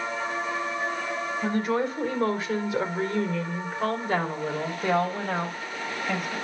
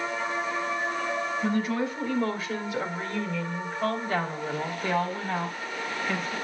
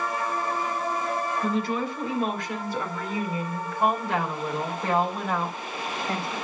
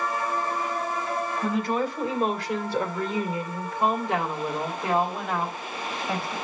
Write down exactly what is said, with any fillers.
When the joyful emotions of reunion had calmed down a little, they all went out, and